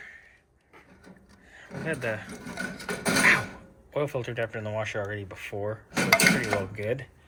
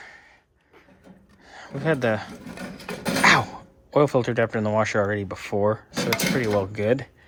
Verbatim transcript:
We've had the ow, oil filter adapter in the washer already before, so it's pretty well good.